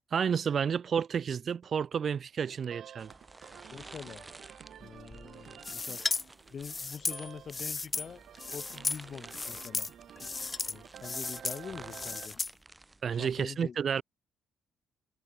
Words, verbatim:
Aynısı bence Portekiz'de Porto Benfica için de geçerli. Mesela, mesela ben, bu sezon mesela Benfica Porto Lisbon mesela. Sence bir derbi midir sence? Bence kesinlikle derbi.